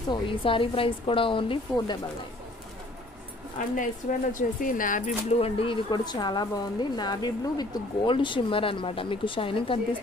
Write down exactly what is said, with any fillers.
So ఈ sorry price కూడా only four double nine. And next one వచ్చేసి navy blue అండి. ఇది కూడా చాలా బాగుంది. Navy blue with gold shimmer అనమాట. మీకు షైనింగ్ కనిపిస్తుంది.